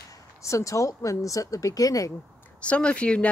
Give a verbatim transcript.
St Altman's at the beginning. Some of you know